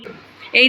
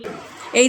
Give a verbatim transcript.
এই